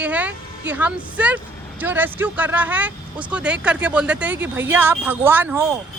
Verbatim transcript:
ये है कि हम सिर्फ जो रेस्क्यू कर रहा है उसको देख करके बोल देते हैं कि भैया आप भगवान हो।